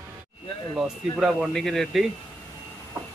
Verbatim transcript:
लस्सी पूरा बनिकी रेडी।